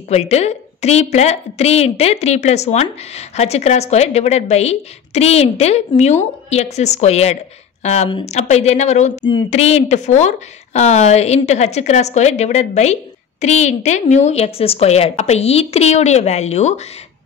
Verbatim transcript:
equal to three plus three into three plus one h cross square divided by three into mu x squared. Um, அப்போ இது என்ன வரும் three into four uh, into h cross square divided by three into mu x squared. அப்போ E three உடைய value